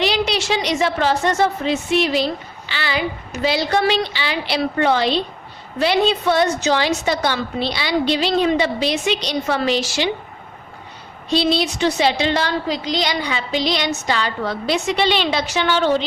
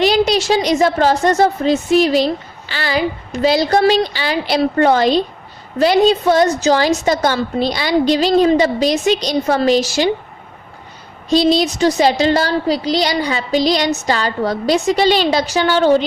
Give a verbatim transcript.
Orientation is a process of receiving and welcoming an employee when he first joins the company and giving him the basic information he needs to settle down quickly and happily and start work. Basically, induction or orientation